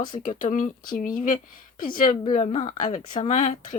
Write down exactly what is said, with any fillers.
C'est que Tommy, qui vivait paisiblement avec sa mère, très